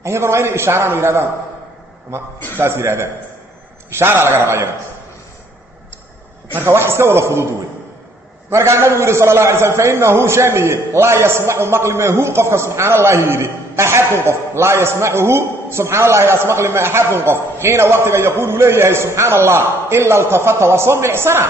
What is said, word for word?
ayaguna inay ishaaraan yiraahdaan ama saas yiraahdaan ishaara laga rabaa marka wax iska wada fudud weey marka nabiga sallallahu alayhi wasallam fa innahu shaniy la yasma'u maqlimahu qofka subhanallahi yiri ahadun qof la yasma'uhu subhanallahi yasma'u lima ahadun qof hina waqtiga yaqulu leeyahay subhanallah illa altafata wa sami' sana